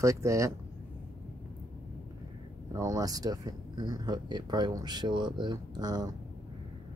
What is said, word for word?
Click that. And all my stuff, it, it probably won't show up though. Um,